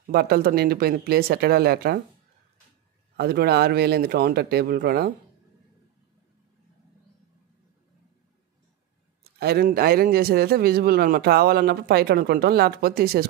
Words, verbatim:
బట్టలతో నిండిపోయింది ప్లేస్ ఎట్టడా లేట్రా. అది కూడా ఆరు వేలు అయింది కౌంటర్ టేబుల్ కూడా. ఐరన్ ఐరన్ చేసేది అయితే విజిబుల్ అనమాట. కావాలన్నప్పుడు పైకి అనుకుంటాం, లేకపోతే తీసేసుకుంటాం.